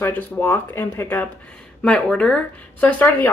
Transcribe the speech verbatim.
So I just walk and pick up my order. So I started the